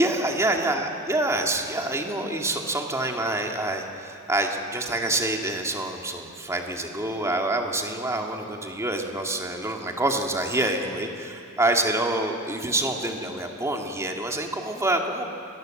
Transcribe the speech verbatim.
Yeah, yeah, yeah, yes, yeah. You know, it's, so- sometime I, I, I just like I said, uh, so, so five years ago, I, I was saying, well, I want to go to U S because uh, a lot of my cousins are here anyway. I said, oh, even some of them that were born here, they were saying, come over, come over.